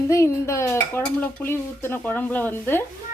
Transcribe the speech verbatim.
வந்து இந்த குழம்புல புளி ஊற்றின குழம்புல வந்து